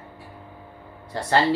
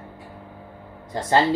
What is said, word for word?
Sa San